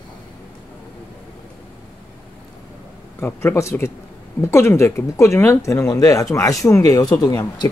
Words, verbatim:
그러니까 블랙박스 이렇게 묶어주면 돼요. 이렇게 묶어주면 되는 건데 아, 좀 아쉬운 게 여서도 그냥 제